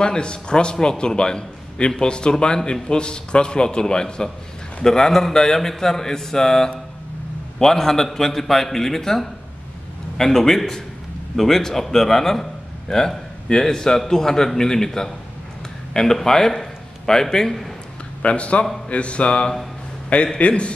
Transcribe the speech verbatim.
One is cross-flow turbine, impulse turbine, impulse cross-flow turbine. So the runner diameter is uh, one hundred twenty-five millimeter, and the width, the width of the runner, yeah, here is uh, two hundred millimeter, and the pipe, piping, penstock is uh, eight inch.